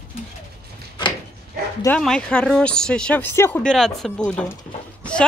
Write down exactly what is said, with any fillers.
Да, мои хорошие. Сейчас всех убираться буду.